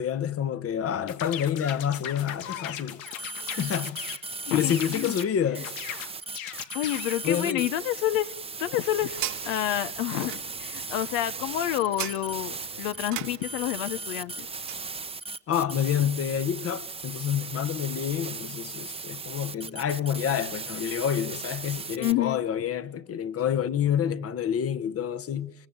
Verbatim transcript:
estudiantes como que, ah, lo pagan ahí nada más, y digo, ah, qué fácil. Les simplifica su vida. Oye, pero qué bueno, ¿y dónde sueles, dónde sueles, uh, o sea, cómo lo, lo, lo transmites a los demás estudiantes? Ah, mediante GitHub, entonces les mando mi link, entonces es, es como que hay comunidades, pues, ¿no? Yo le digo, oye, ¿sabes qué? Si quieren uh-huh. código abierto, quieren código libre, les mando el link y todo así.